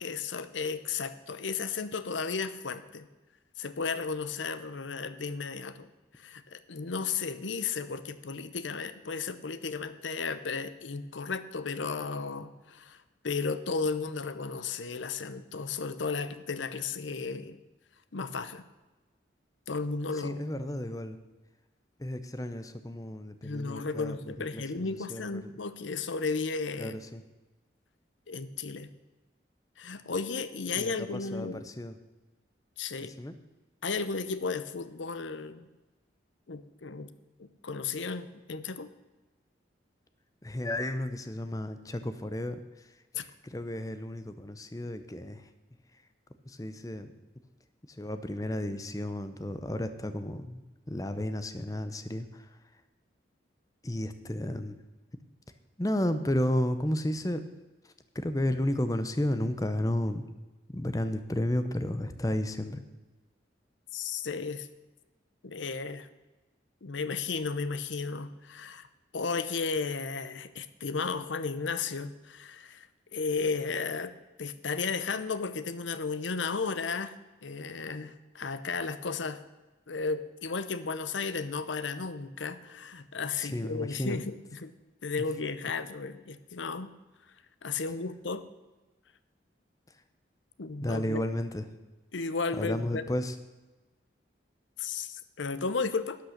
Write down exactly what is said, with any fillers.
Eso, exacto. Ese acento todavía es fuerte. Se puede reconocer eh, de inmediato. Eh, No se dice porque es políticamente, puede ser políticamente eh, incorrecto, pero, pero todo el mundo reconoce el acento, sobre todo la- de la clase más baja. Todo el mundo Sí, es lo, verdad igual. Es extraño eso como dependiendo lo de cada, reconoce, de qué pero es el clase único social, porque acento que claro, sí. sobrevive en Chile. Oye, ¿y Sí, hay acá pasa algún, parecido. Decime. sí, hay algún equipo de fútbol mm, mm, conocido en, en Chaco? Hay uno que se llama Chaco Forever. Creo que es el único conocido y que, como se dice, llegó a primera división, todo. Ahora está como la B Nacional, sería. Y este, nada, pero ¿cómo se dice? Creo que es el único conocido, nunca ganó grandes premios, pero está ahí siempre. Sí, eh, me imagino, me imagino. Oye, estimado Juan Ignacio, eh, te estaría dejando porque tengo una reunión ahora. Eh, acá las cosas, eh, igual que en Buenos Aires, no para nunca. Así Sí, me imagino. que te tengo que dejar, estimado. Ha sido un gusto. Nos Dale, vemos. igualmente. Hablamos Igualmente. después. Eh, ¿Cómo? Disculpa.